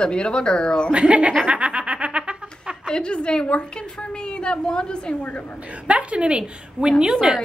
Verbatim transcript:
A beautiful girl. It just ain't working for me. That blonde just ain't working for me. Back to knitting. When yeah, you sorry. knit